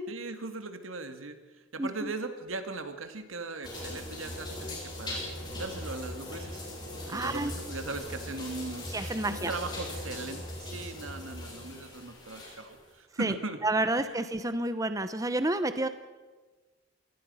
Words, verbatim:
Sí, justo es lo que te iba a decir. Y aparte de eso, ya con la bokashi queda excelente, ya casi que para dárselo a las lombrices. Ah. Pues ya sabes que hacen un, sí, hacen magia. Un trabajo excelente. Sí, no, no, no, lombrices no trabajan. Sí, la verdad es que sí, son muy buenas. O sea, yo no me he metido